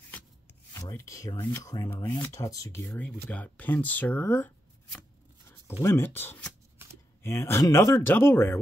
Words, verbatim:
All right, Kieran, Cramorant, Tatsugiri. We've got Pinsir, Glimmet, and another double rare.